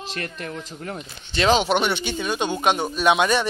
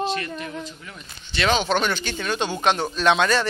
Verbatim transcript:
siete u ocho kilómetros. Llevamos por lo menos quince minutos buscando la marea de